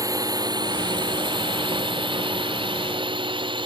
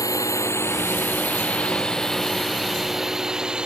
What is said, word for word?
(no speech)